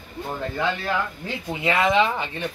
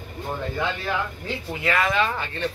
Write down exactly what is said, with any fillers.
con la Idalia, mi cuñada, aquí le